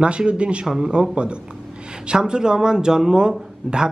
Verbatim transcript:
নাসিরউদ্দিন স্বর্ণ পদক। শামসুর রহমান জন্ম ঢাকা